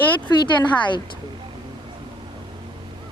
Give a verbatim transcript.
eight feet in height.